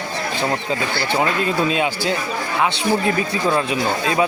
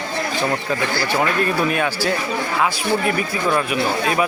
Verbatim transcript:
চমৎকার দেখতে পাচ্ছি, অনেকেই কিন্তু নিয়ে আসছে হাঁস মুরগি বিক্রি করার জন্য। এই